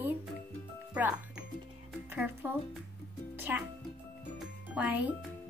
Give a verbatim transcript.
green frog, purple cat, white